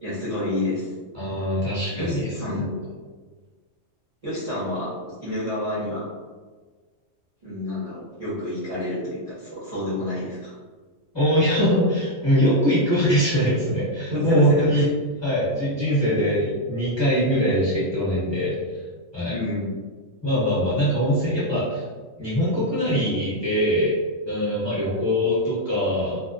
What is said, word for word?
いや、すごいいいです。よし、うん。よしさんは鬼怒川には、うん、なんだろう、よく行かれるというか、そう、そうでもないですか？あいや、うんよく行くわけじゃないですね。もうそうですよね。本当に、はい、じ、人生でにかいぐらいしか行ったことないんで、はい。うん。まあまあまあ、なんか温泉、やっぱ、日本国内で、うん、まあ旅行とか、